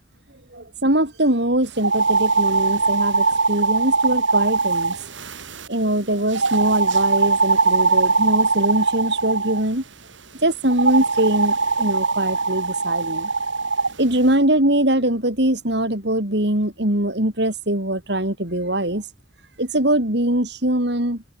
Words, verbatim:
Some of the most sympathetic moments I have experienced were quiet ones. You know, there was no advice included, no solutions were given, just someone staying, you know, quietly beside me. It reminded me that empathy is not about being Im- impressive or trying to be wise. It's about being human,